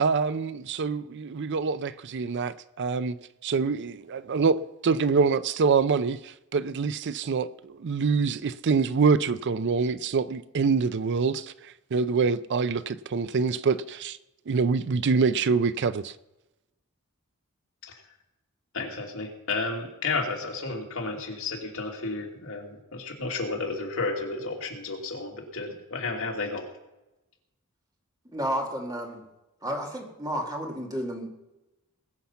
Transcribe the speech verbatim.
Um, so y- we got a lot of equity in that. Um, so I- I'm not, don't get me wrong, that's still our money, but at least it's not lose if things were to have gone wrong. It's not the end of the world, you know, the way I look at upon things. But you know, we, we do make sure we're covered. Thanks, Anthony. Um, Gareth, I I saw in the comments you said you've done a few. Um, not, su- not sure what that was referred to as options or so on, but uh, how, how have they gone? No, I've done. Um, I, I think Mark, I would have been doing them